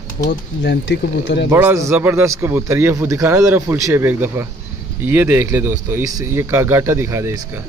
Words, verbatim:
बहुत लेंथी कबूतर है, बड़ा ज़बरदस्त कबूतर। ये दिखाना ज़रा फुल शेप एक दफ़ा, ये देख ले दोस्तों, इस ये का गाटा दिखा दे इसका।